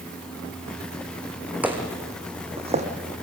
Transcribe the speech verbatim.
(no speech)